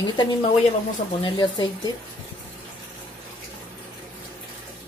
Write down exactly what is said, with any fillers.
En esta misma olla vamos a ponerle aceite.